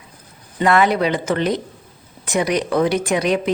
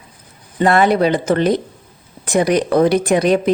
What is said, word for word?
നാല് വെളുത്തുള്ളി, ചെറിയ ഒരു ചെറിയ പീസ്